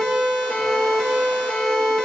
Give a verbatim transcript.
(no speech)